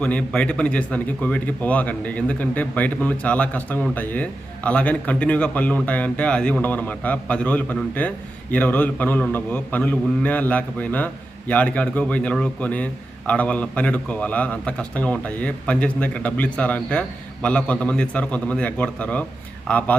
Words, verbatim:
కొని బయట పని చేసేదానికి కోవిడ్కి పోవాకండి. ఎందుకంటే బయట పనులు చాలా కష్టంగా ఉంటాయి. అలాగని కంటిన్యూగా పనులు ఉంటాయంటే అది ఉండవన్నమాట. పది రోజులు పని ఉంటే ఇరవై రోజులు పనులు ఉండవు. పనులు ఉన్నా లేకపోయినా యాడికాడికో పోయి నిలబడుకొని ఆడ వాళ్ళని పని అడుక్కోవాలా, అంత కష్టంగా ఉంటాయి. పని చేసిన దగ్గర డబ్బులు ఇచ్చారా అంటే మళ్ళీ కొంతమంది ఇస్తారు, కొంతమంది ఎగ్గొడతారు. ఆ